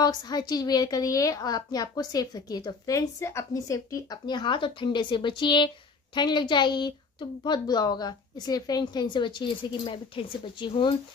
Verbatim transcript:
Socks her cheese where करिए और अपने आप को सेफ रखिए। तो फ्रेंड्स, अपनी सेफ्टी, अपने हाथ और ठंडे से बचिए। ठंड लग जाएगी तो बहुत बुरा होगा, इसलिए फ्रेंड्स ठंड से बचिए, जैसे कि मैं भी ठंड से बची हूँ।